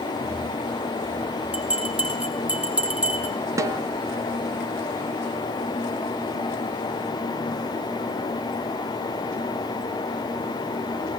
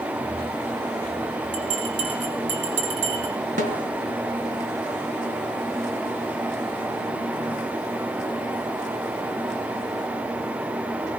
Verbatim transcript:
(no speech)